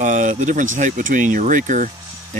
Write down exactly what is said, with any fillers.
uh, the difference in height between your raker